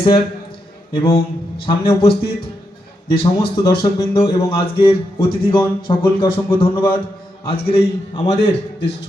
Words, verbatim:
Sir এবং সামনে উপস্থিত যে সমস্ত দর্শকবৃন্দ এবং আজকের অতিথিগণ সকলকে অসংখ্য ধন্যবাদ। আজকের এই আমাদের